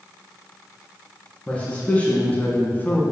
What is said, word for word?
My suspicions had been fully